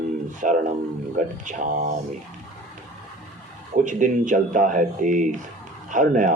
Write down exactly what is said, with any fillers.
शरणं गच्छामि। कुछ दिन चलता है तेज हर नया